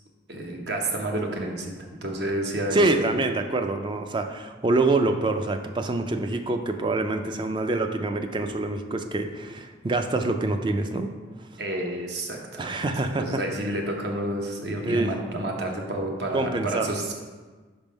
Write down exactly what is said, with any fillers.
eh, gasta más de lo que necesita. Entonces, sí, a Sí, veces también, de acuerdo, ¿no? O sea, o luego lo peor, o sea, que pasa mucho en México, que probablemente sea un mal de Latinoamérica, no solo en México, es que gastas lo que no tienes, ¿no? eh, exactamente. Entonces ahí sí le toca a uno ir, ir a ma- Y a matarse para, para reparar compensar. sus